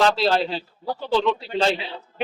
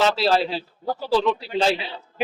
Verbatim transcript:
बताते आए हैं, मुफ्त को रोटी खिलाई है।